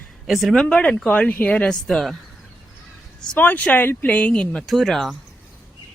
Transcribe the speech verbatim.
is remembered and called here as the small child playing in Mathura.